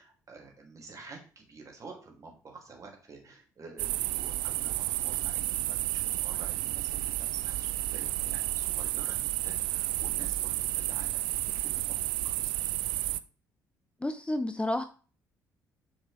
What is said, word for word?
آآ مساحات كبيرة، سواء في المطبخ، سواء في آآ الديكور أو الأطفال، مع إن أنتِ برضه بتشوفي برّه الناس اللي نفسها يعني صغيرة جدًا، والناس برضه بتتعامل بتكون المطبخ كويس. بُص بصراحة